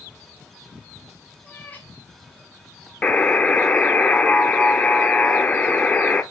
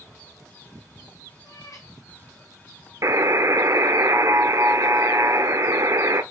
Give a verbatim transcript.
(no speech)